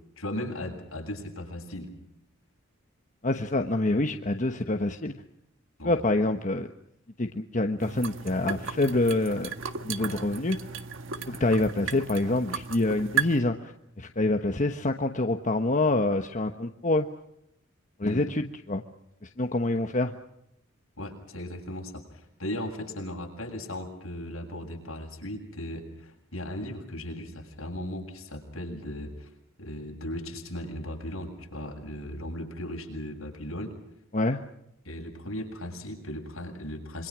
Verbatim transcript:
Tu vois, même à, à deux, c'est pas facile. Ah, c'est ça. Non, mais oui, à deux, c'est pas facile. Tu vois, Donc, par exemple, euh, si t'es une une personne qui a un faible euh, niveau de revenu, il faut que tu arrives à placer, par exemple, je dis euh, une bêtise, hein, il faut que tu arrives à placer cinquante euros par mois euh, sur un compte pour eux, pour les hmm, études, tu vois. Parce que sinon, comment ils vont faire? ouais, c'est exactement ça. D'ailleurs, en fait, ça me rappelle, et ça, on peut l'aborder par la suite. et Il y a un livre que j'ai lu, ça fait un moment, qui s'appelle The, euh, The Richest Man in Babylon, tu vois, le- l'homme le plus riche de Babylone. Ouais. Et le premier principe, et le, prin- le principe